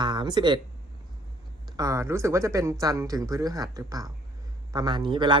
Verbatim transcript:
สามสิบเอ็ดอ่ารู้สึกว่าจะเป็นจันทร์ถึงพฤหัสหรือเปล่าประมาณนี้เวลา